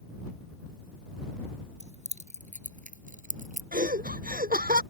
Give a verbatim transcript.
Ha ha ha!